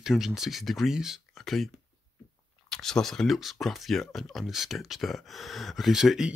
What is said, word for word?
three hundred sixty degrees, okay? So that's like a little graph here and on the sketch there. Okay, so it